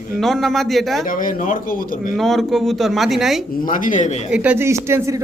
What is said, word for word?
নর না মাদি এটা? এটা ভাই নর কবুতর। নর কবুতর, মাদি নাই? মাদি নাই ভাই। এটা যে স্টেন্সিল